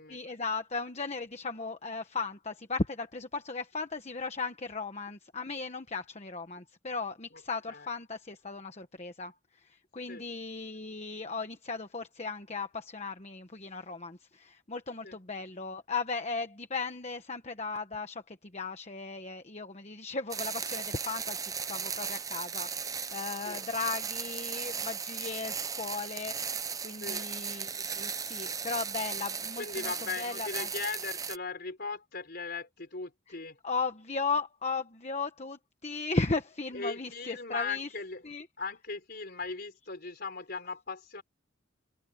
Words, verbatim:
Sì, esatto, è un genere, diciamo, eh, fantasy. Parte dal presupposto che è fantasy, però c'è anche il romance. A me non piacciono i romance, però mixato al Ok. fantasy è stata una sorpresa. Sì, Quindi ho iniziato forse anche a appassionarmi un pochino al romance. Molto molto sì. bello. Vabbè, eh, dipende sempre da, da ciò che ti piace. Eh, Io, come ti dicevo, con la passione del fantasy stavo proprio a casa. Sì, Eh, draghi, magie, scuole. sì. Quindi sì, però bella, molto Quindi molto vabbè, bella. inutile chiedertelo, Harry Potter li hai letti tutti. Ovvio, ovvio, tutti E film i visti e film, anche, li- stravisti. anche i film, hai visto, diciamo, ti hanno appassionato.